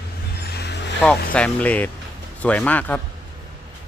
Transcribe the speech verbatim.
คอกแซมเลดสวยมากครับ